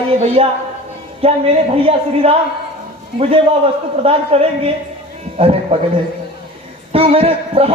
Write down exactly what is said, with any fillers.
ये भैया, क्या मेरे भैया श्री राम मुझे वह वस्तु प्रदान करेंगे? अरे पगले, तू मेरे